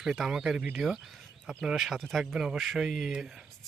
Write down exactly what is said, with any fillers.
তামাকের ভিডিও, আপনারা সাথে থাকবেন অবশ্যই।